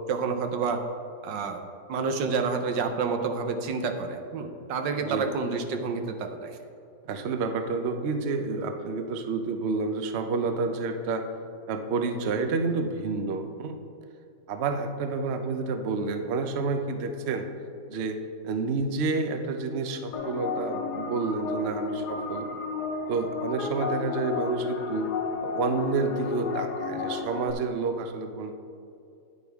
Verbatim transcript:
যখন হয়তোবা আ মানুষজন যারা হয়তো যে আপনার মতো ভাবে চিন্তা করে, হুম? তাদেরকে জি। তারা কোন দৃষ্টিভঙ্গিতে তারা দেখে? আসলে ব্যাপারটা হলো কি যে আপনাকে তো শুরুতে বললাম যে সফলতার যে একটা আ পরিচয় এটা কিন্তু ভিন্ন। হুম? আবার একটা ব্যাপার আপনি যেটা বললেন, অনেক সময় কি দেখছেন যে আ নিজে একটা জিনিস সফলতা বললেন যে, "না আমি সফল।" তো অনেক সময় দেখা যায় মানুষ কিন্তু অন্যের দিকেও তাকায় যে সমাজের লোক আসলে কোন